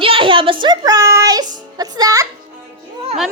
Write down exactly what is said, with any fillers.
Yeah, I have a surprise! What's that?